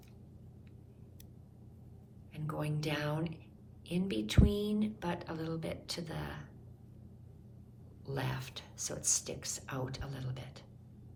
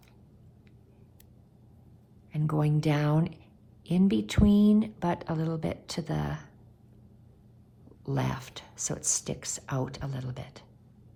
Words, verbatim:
And going down in between, but a little bit to the left, so it sticks out a little bit.